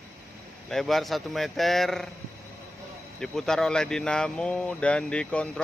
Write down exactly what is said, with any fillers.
lebar satu meter, diputar oleh dinamo dan dikontrol